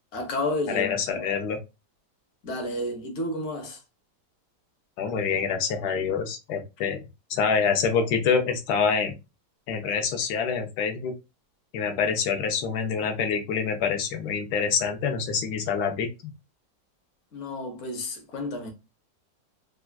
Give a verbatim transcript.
Acabo de llegar. Alegra saberlo. Dale, Edwin. ¿Y tú cómo vas? No, muy bien, gracias a Dios. Este, sabes, hace poquito estaba en, en redes sociales, en Facebook, y me apareció el resumen de una película y me pareció muy interesante. No sé si quizás la has visto. No, pues cuéntame.